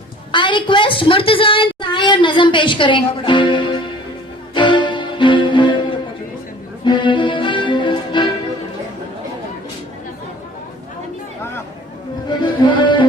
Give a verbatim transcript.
I request Murtaza and Tahir Nazam पेश करें.